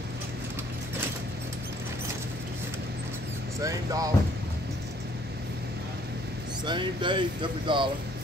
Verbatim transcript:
Same dollar. Same day, different dollar.